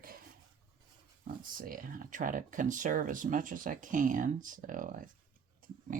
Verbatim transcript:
let's see, I try to conserve as much as I can, so I make